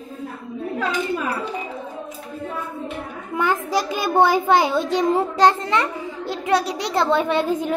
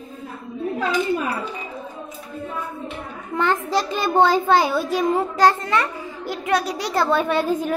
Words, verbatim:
মাছ দেখলে ভয় পায়, ওই যে মুখটা আছে না, একটু আগে দেখে ভয় পেয়ে গেছিল।